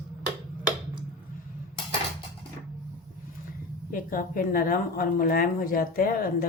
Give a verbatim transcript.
ये काफ़ी नरम और मुलायम हो जाते हैं और अंदर